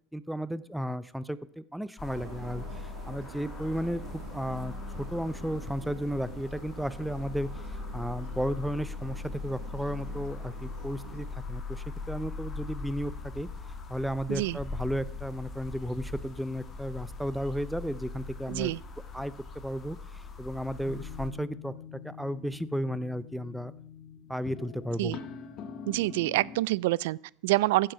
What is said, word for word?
কিন্তু আমাদের আ সঞ্চয় করতে অনেক সময় লাগে। আর আমরা যে পরিমাণে খুব আ ছোট অংশ সঞ্চয়ের জন্য রাখি, এটা কিন্তু আসলে আমাদের আ বড় ধরনের সমস্যা থেকে রক্ষা করার মতো আরকি পরিস্থিতি থাকে না। তো সেক্ষেত্রে আমি তো যদি বিনিয়োগ থাকে, তাহলে আমাদের জি, একটা ভালো একটা মনে করেন যে ভবিষ্যতের জন্য একটা রাস্তাও দাঁড় হয়ে যাবে, যেখান থেকে আমরা জি, একটু আয় করতে পারবো এবং আমাদের সঞ্চয়কৃত অর্থটাকে আরো বেশি পরিমাণে আরকি আমরা বাড়িয়ে তুলতে জি। পারবো। জি, জি, একদম ঠিক বলেছেন। যেমন অনেকে